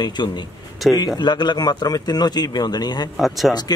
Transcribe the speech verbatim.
चुन्नी, ठीक है, अलग अलग मात्रा में तीनों चीज ब्योंदनी है। अच्छा।